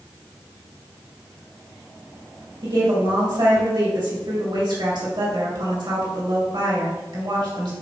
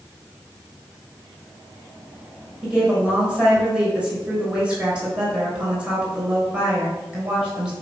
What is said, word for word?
He gave a long sigh of relief as he threw the waste scraps of leather upon the top of the low fire and watched them